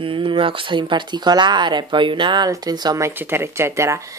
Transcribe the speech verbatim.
una cosa in particolare, poi un'altra, insomma, eccetera eccetera.